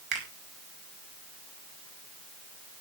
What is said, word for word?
(no speech)